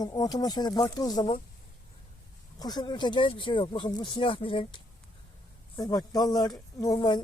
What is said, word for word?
Ortama şöyle baktığınız zaman kuşun ürkeceği hiçbir şey yok. Bakın bu siyah bir renk. Yani bak dallar normal